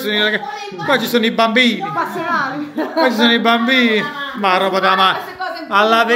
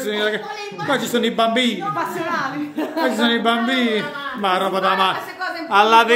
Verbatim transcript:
Qua ci sono i bambini. Qua ci sono i bambini. Ma roba da male.